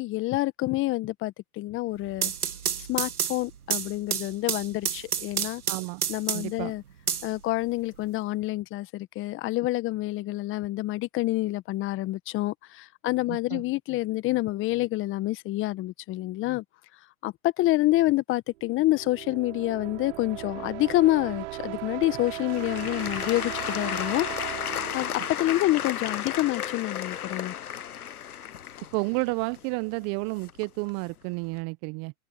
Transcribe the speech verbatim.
எல்லாருக்குமே வந்து பார்த்துக்கிட்டிங்கன்னா, ஒரு ஸ்மார்ட் ஃபோன் அப்படிங்கிறது வந்து வந்துருச்சு. ஏன்னா, ஆமா. நம்ம வந்து கண்டிப்பா. அ குழந்தைங்களுக்கு வந்து ஆன்லைன் கிளாஸ் இருக்கு. அலுவலகம் வேலைகள் எல்லாம் வந்து மடிக்கணினியில பண்ண ஆரம்பிச்சோம். அந்த மாதிரி கண்டிப்பா. வீட்ல இருந்துட்டே நம்ம வேலைகள் எல்லாமே செய்ய ஆரம்பிச்சோம் இல்லைங்களா? அப்பத்துலருந்தே வந்து பார்த்துக்கிட்டிங்கன்னா, இந்த சோஷியல் மீடியா வந்து கொஞ்சம் அதிகமா ஆச்சு. அதுக்கு முன்னாடி சோஷியல் மீடியா வந்து நம்ம உபயோகிச்சுட்டு தான் இருந்தோம். அது அப்பத்துலேருந்து இன்னும் கொஞ்சம் அதிகமாச்சுன்னு நான் நினைக்கிறேங்க. இப்போ உங்களோட வாழ்க்கையில வந்து அது எவ்வளோ முக்கியத்துவமா இருக்குன்னு நீங்க நினைக்கிறீங்க?